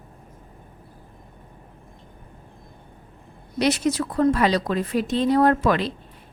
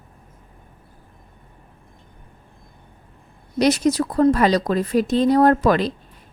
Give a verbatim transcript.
বেশ কিছুক্ষণ ভালো করে ফেটিয়ে নেওয়ার পরে